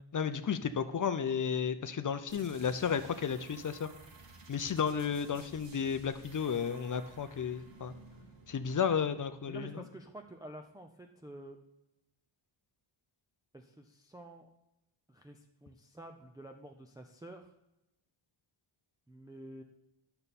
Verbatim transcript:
Non, mais du coup, j'étais pas au courant, mais parce que dans le film, la sœur, elle croit qu'elle a tué sa sœur. Mais si dans le, dans le film des Black Widow, euh, on apprend que. Enfin, c'est bizarre euh, dans la chronologie. Non, mais parce que je crois qu'à la fin, en fait, euh, elle se sent responsable de la mort de sa sœur, mais